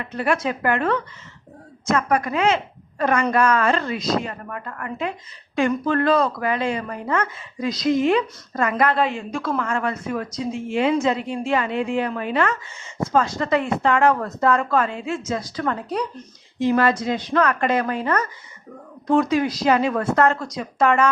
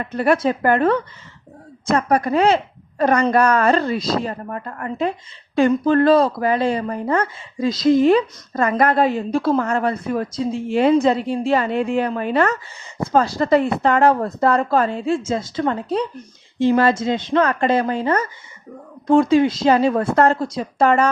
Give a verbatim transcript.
అట్లుగా చెప్పాడు. చెప్పకనే రంగారు రిషి అనమాట. అంటే టెంపుల్లో ఒకవేళ ఏమైనా రిషి రంగాగా ఎందుకు మారవలసి వచ్చింది, ఏం జరిగింది అనేది ఏమైనా స్పష్టత ఇస్తాడా వస్తారకో అనేది జస్ట్ మనకి ఇమాజినేషను. అక్కడ ఏమైనా పూర్తి విషయాన్ని వస్తారకు చెప్తాడా